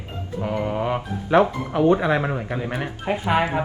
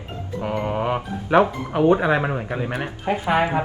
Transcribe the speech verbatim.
อ๋อแล้วอาวุธอะไรมันเหมือนกันเลยไหมเนี่ยคล้ายๆครับ